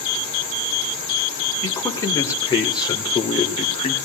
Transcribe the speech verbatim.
He quickened his pace until we had decreased